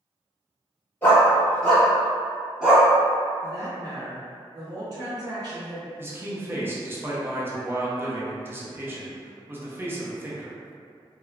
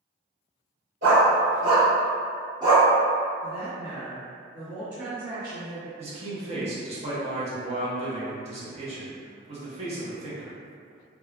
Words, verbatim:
For that matter, the whole transaction had His keen face, despite lines of wild living and dissipation, was the face of a thinker.